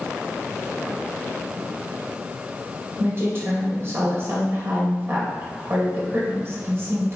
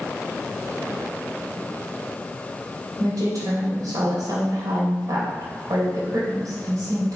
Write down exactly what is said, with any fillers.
Mitzi turned and saw that some had in fact parted the curtains and seemed